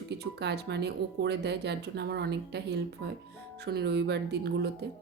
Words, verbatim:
কিছু কাজ মানে ও করে দেয়, যার জন্য আমার অনেকটা হেল্প হয় শনি রবিবার দিনগুলোতে।